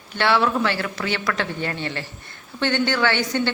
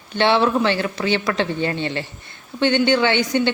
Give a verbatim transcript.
എല്ലാവർക്കും ഭയങ്കര പ്രിയപ്പെട്ട ബിരിയാണിയല്ലേ. അപ്പോൾ ഇതിൻ്റെ റൈസിൻ്റെ